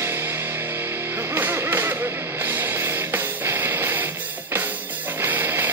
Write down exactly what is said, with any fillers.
(no speech)